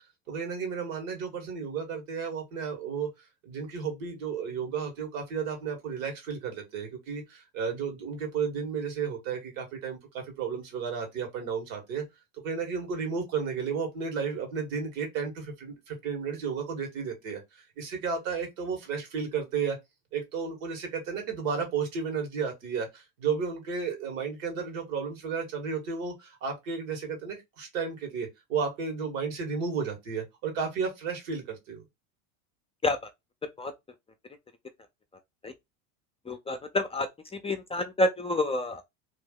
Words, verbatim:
तो कहीं न कहीं मेरा मानना है जो पर्सन योगा करते हैं वो अपने आप वो जिनकी हॉबी जो योगा होती है वो काफ़ी ज़्यादा अपने आप को रिलैक्स फ़ील कर लेते हैं, क्योंकि अ, जो उनके पूरे दिन में जैसे होता है कि काफ़ी टाइम काफ़ी प्रॉब्लम्स वगैरह आती है, अप एंड डाउन्स आते हैं। तो कहीं न कहीं उनको रिमूव करने के लिए वो अपने लाइफ़ अपने दिन के ten to fifteen fifteen minutes yoga को देते ही देते हैं। इससे क्या होता है, एक तो वो फ्रेश फ़ील करते हैं, एक तो उनको जैसे कहते हैं ना कि दोबारा पॉजिटिव एनर्जी आती है। जो भी उनके माइंड के अंदर जो प्रॉब्लम्स वगैरह चल रही होती है वो आपके जैसे कहते हैं ना कि कुछ टाइम के लिए वो आपके जो माइंड से रिमूव हो जाती है और काफ़ी आप फ्रेश फ़ील करते हो। क्या बात! मतलब बहुत बेहतरीन तरीके से आपने बात बताई। योगा मतलब अ, किसी भी इंसान का जो अ